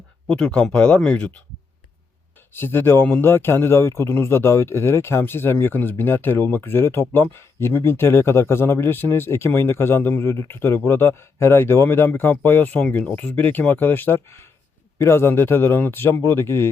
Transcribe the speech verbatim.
bu tür kampanyalar mevcut. Siz de devamında kendi davet kodunuzla davet ederek hem siz hem yakınız biner T L olmak üzere toplam yirmi bin T L'ye kadar kazanabilirsiniz. Ekim ayında kazandığımız ödül tutarı burada her ay devam eden bir kampanya. Son gün otuz bir Ekim arkadaşlar. Birazdan detayları anlatacağım. Buradaki